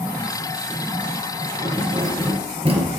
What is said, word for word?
(no speech)